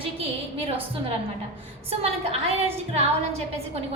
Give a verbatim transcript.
ఎనర్జీకి మీరు వస్తున్నారు అనమాట. సో మనకి ఆ ఎనర్జీకి రావాలని చెప్పేసి కొన్ని